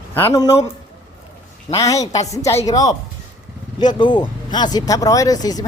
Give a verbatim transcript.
หาหนุ่มๆน้าให้ตัดสินใจอีกรอบเลือกดูห้าสิบทับร้อยหรือสี่สิบ